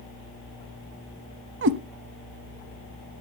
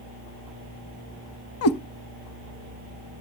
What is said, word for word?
(no speech)